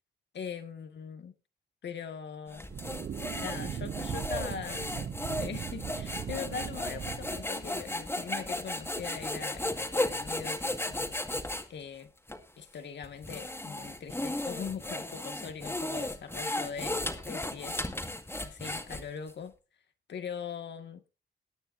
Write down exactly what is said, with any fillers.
Em, pero nada, yo, yo estaba, eh, es verdad, no me había puesto a pensar que el signo que él conocía era el eh, históricamente muy triste, como cuerpo consólico, como el desarrollo de especies así a lo loco. Pero